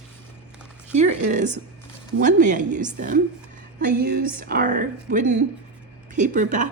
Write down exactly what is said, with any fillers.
here is one way I use them. I used our wooden paper back